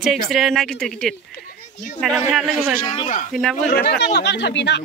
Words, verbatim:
James เด้อน่ากินกินกินน่าทำท่าแล้วก็แบบนี่นะเพิ่งแล้ว